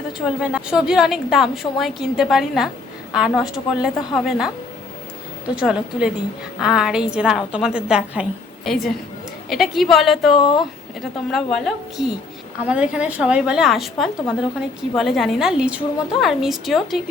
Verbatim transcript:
তো চলবে না, সবজির অনেক দাম, সময় কিনতে পারি না, আর নষ্ট করলে তো হবে না। তো চলো তুলে দিই। আর এই যে দাঁড়াও তোমাদের দেখাই, এই যে এটা কি বলো তো, এটা তোমরা বলো কি? আমাদের এখানে সবাই বলে আশফল, তোমাদের ওখানে কি বলে জানি না। লিচুর মতো আর মিষ্টিও ঠিক